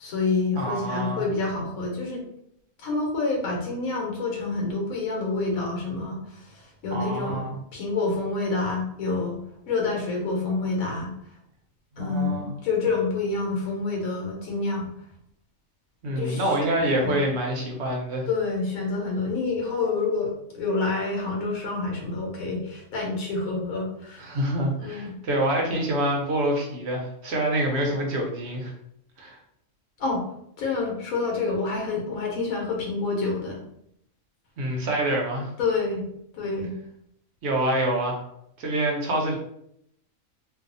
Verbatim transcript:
所以喝起来会比较好喝。就是他们会把精酿做成很多不一样的味道，什么有那种哦。苹果风味的啊，有热带水果风味的啊，嗯，哦。就这种不一样的风味的精酿，就嗯，那我应该也选择会蛮喜欢的。对，选择很多。你以后如果有来杭州、上海什么的，我可以带你去喝喝。嗯，对，我还挺喜欢菠萝啤的，虽然那个没有什么酒精。哦，这说到这个，我还很我还挺喜欢喝苹果酒的。嗯，cider 嘛。对对，有啊有啊，这边超市